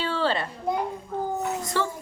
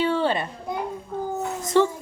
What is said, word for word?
Super.